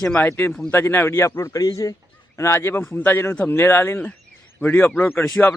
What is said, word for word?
જે માહિતી ફૂમતાજીના video upload કરીએ છીએ અને આજે પણ ફૂમતાજીનું થંબનેલ આલીને વિડીયો અપલોડ કરીશું આપણે.